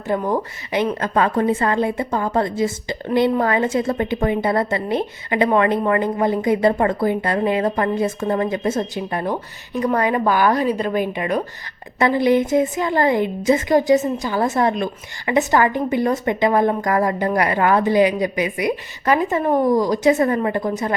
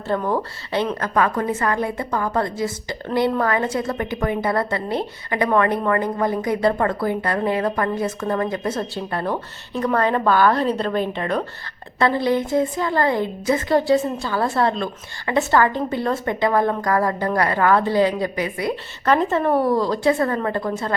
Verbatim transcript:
మాత్రము పా కొన్నిసార్లు అయితే పాప జస్ట్ నేను మా ఆయన చేతిలో పెట్టిపోయి ఉంటాను అతన్ని, అంటే మార్నింగ్ మార్నింగ్ వాళ్ళు ఇంకా ఇద్దరు పడుకొని ఉంటారు, నేను ఏదో పని చేసుకుందామని చెప్పేసి వచ్చింటాను. ఇంకా మా ఆయన బాగా నిద్రపోయి ఉంటాడు, తను లేచేసి అలా ఎడ్జస్ట్కి వచ్చేసింది చాలాసార్లు. అంటే స్టార్టింగ్ పిల్లోస్ పెట్టేవాళ్ళం కాదు అడ్డంగా, రాదులే అని చెప్పేసి, కానీ తను వచ్చేసేది అనమాట కొన్నిసార్లు.